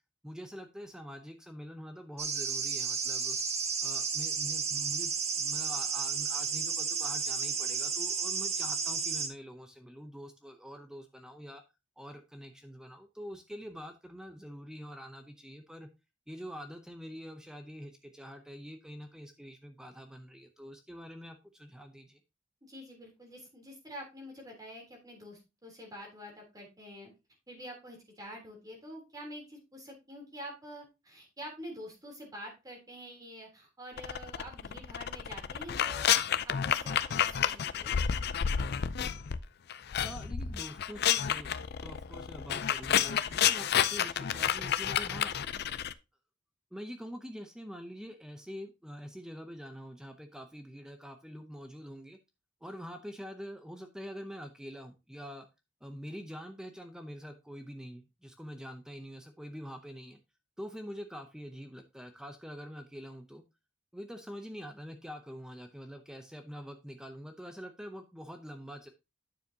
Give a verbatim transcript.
मुझे ऐसा लगता है सामाजिक सम्मेलन होना तो बहुत ज़रूरी है मतलब अ, मैं मुझे मुझे मैं आ आ आज नहीं तो कल तो बाहर जाना ही पड़ेगा तो और मैं चाहता हूँ कि मैं नए लोगों से मिलूँ, दोस्त व और दोस्त बनाऊँ या और कनेक्शंस बनाऊँ, तो उसके लिए बात करना ज़रूरी है और आना भी चाहिए। पर ये जो आदत है मेरी अब शायद ये हिचकिचाहट है, ये कहीं न कहीं इसके बीच में बाधा बन रही है, तो इसके बारे में आप कुछ सुझाव दीजिए। जी, जी, बिल्कुल। जिस जिस तरह आपने मुझे बताया कि अपने दोस्तों से बात-वात आप करते हैं, फिर भी आपको हिचकिचाहट होती है, तो क्या मैं एक चीज़ पूछ सकती हूँ कि आप क्या अपने दोस्तों से बात करते हैं ये और आप भीड़-भाड़ में जाते हैं या आलस करके वापस आ जाते हैं? अ, देखिए दोस्तों से तो तो ऑफ कोर्स मैं बात करूँगा, लेकिन आपको कोई हिचकिचाहट नहीं होती लेकिन हाँ मैं ये कहूँगा कि जैसे मान लीजिए ऐसे अ, ऐसी जगह पे जाना हो जहाँ पे काफ़ी भीड़ है, काफ़ी लोग मौजूद होंगे और वहाँ पे शायद हो सकता है अगर मैं अकेला हूँ या अ, मेरी जान-पहचान का मेरे साथ कोई भी नहीं है, जिसको मैं जानता ही नहीं हूँ, ऐसा कोई भी वहाँ पे नहीं है, तो फिर मुझे काफ़ी अजीब लगता है, ख़ासकर अगर मैं अकेला हूँ तो। वही तब समझ ही नहीं आता मैं क्या करूँ वहाँ जाके मतलब कैसे अपना वक़्त निकालूँगा? तो ऐसा लगता है वक़्त बहुत लंबा च